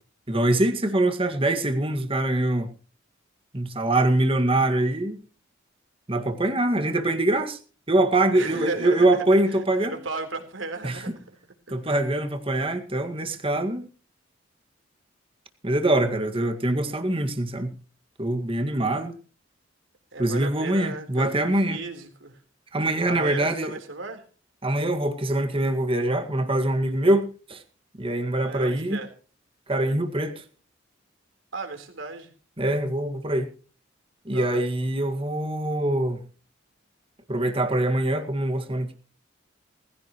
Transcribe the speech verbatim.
Igual esse aí que você falou, você acha dez segundos o cara ganhou um salário milionário aí, dá pra apanhar. A gente apanha de graça. Eu apago, eu, eu, eu apanho e tô Eu pagando. pago pra apanhar. Tô pagando pra apanhar, então, nesse caso. Mas é da hora, cara. Eu, tô- eu tenho gostado muito, sim, sabe? Tô bem animado. É, Inclusive, vale eu a vou pena, amanhã. né? Vou até Desafio amanhã. físico. Amanhã, na Amanhã verdade, também você vai? amanhã eu vou, porque semana que vem eu vou viajar. Vou na casa de um amigo meu. E aí não vai dar É, pra onde que ir. é? Cara, em Rio Preto. Ah, minha cidade. É, eu vou, vou por aí. Da E hora. aí eu vou aproveitar para ir amanhã, como não vou semana que